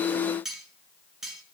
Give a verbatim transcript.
(no speech)